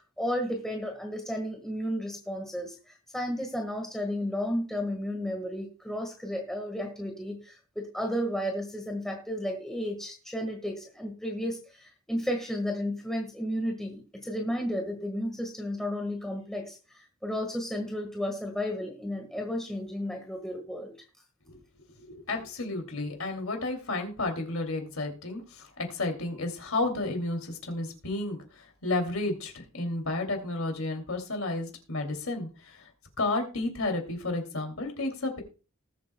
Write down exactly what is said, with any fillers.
all depend on understanding immune responses. Scientists are now studying long term immune memory, cross reactivity with other viruses, and factors like age, genetics, and previous infections that influence immunity. It's a reminder that the immune system is not only complex but also central to our survival in an ever changing microbial world. Absolutely. And what I find particularly exciting, exciting is how the immune system is being leveraged in biotechnology and personalized medicine. CAR T therapy, for example, takes up